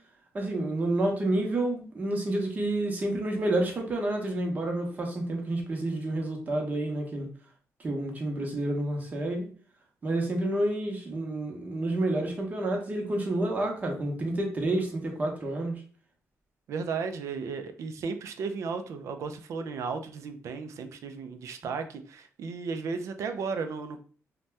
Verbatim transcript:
Assim, no no alto nível, no sentido que sempre nos melhores campeonatos, né, embora não faça um tempo que a gente precise de um resultado aí, né, que que um time brasileiro não consegue, mas é sempre nos nos melhores campeonatos e ele continua lá, cara, com trinta e três, trinta e quatro anos. Verdade, é, é, e sempre esteve em alto, igual você falou, né, em alto desempenho, sempre esteve em destaque, e às vezes até agora, no, no